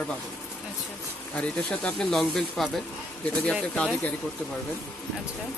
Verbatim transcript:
পাবেন। আচ্ছা, আর এটার সাথে আপনি লং বেল্ট পাবেন, যেটা দিয়ে আপনি কাঁধে ক্যারি করতে পারবেন। আচ্ছা,